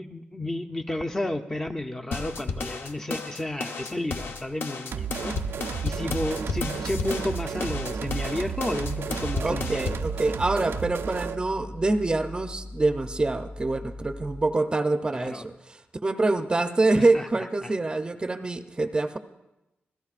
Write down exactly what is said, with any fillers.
Mi, mi cabeza opera medio raro cuando le dan esa, esa, esa libertad de movimiento. Y si, vo- si, si apunto más a lo semiabierto o de un poquito más Ok, amplio. ok. Ahora, pero para no desviarnos demasiado, que bueno, creo que es un poco tarde para Claro. eso. Tú me preguntaste cuál consideraba yo que era mi G T A favorito.